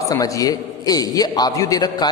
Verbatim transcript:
समझिए ए, ये आव्यूह दे रखा है